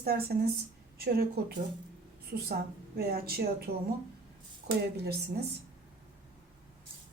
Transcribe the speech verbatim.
İsterseniz çörek otu, susam veya chia tohumu koyabilirsiniz.